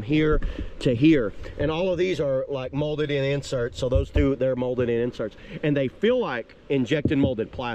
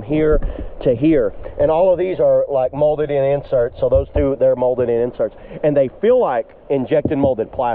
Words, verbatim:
here to here, and all of these are like molded in inserts. So those two, they're molded in inserts, and they feel like injected molded plastic.